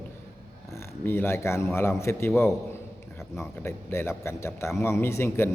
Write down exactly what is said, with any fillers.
มีรายการหมอลำเฟสติวัลนะครับน้องก็ได้ได้รับการจับตามองมีซิงเกิล